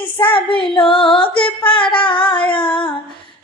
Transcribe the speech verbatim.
सब लोग पराया,